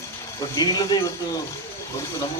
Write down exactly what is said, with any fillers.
but ಏನಿಲ್ಲದೆ ಇವತ್ತು ಬಂತು ನಮ್ಮ